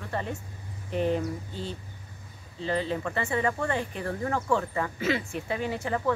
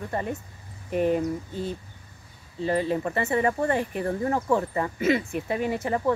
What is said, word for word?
frutales, eh, y lo, la importancia de la poda es que donde uno corta, si está bien hecha la poda,